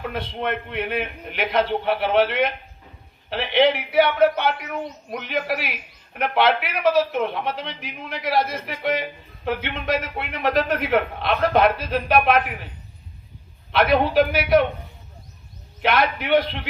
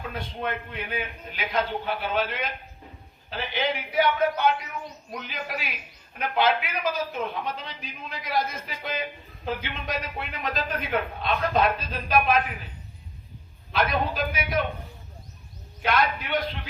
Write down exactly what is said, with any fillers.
આપણને શું આપ્યું એને લેખા જોખા કરવા જોઈએ અને એ રીતે આપણે પાર્ટીનું મૂલ્ય કરી અને પાર્ટીને મદદ કરો છો. આમાં તમે દીનુને કે રાજેશને કોઈ પ્રદ્યુમનભાઈને કોઈને મદદ નથી કરતા. આપણે ભારતીય જનતા પાર્ટીને આજે હું તમને કહું કે આજ દિવસ સુધી